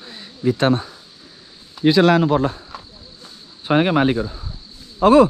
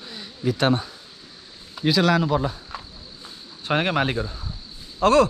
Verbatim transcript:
भित्तामा यो चाहिँ लानु पर्ला छैन क्या मालिकहरू अगो